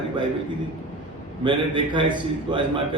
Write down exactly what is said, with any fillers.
Bible की नहीं। मैंने देखा इस चीज को आजमा कर।